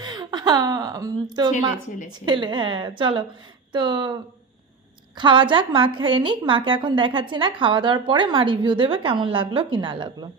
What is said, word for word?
তো মা ছেলে হ্যাঁ চলো তো খাওয়া যাক, মা খেয়ে নিক, মাকে এখন দেখাচ্ছি না, খাওয়া দাওয়ার পরে মা রিভিউ দেবে কেমন লাগলো কি না লাগলো।